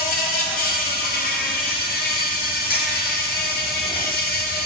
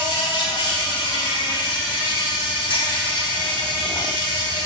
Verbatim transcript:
(no speech)